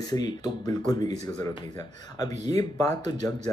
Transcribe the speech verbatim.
इसलिए तो बिल्कुल भी किसी को जरूरत नहीं था। अब ये बात तो जग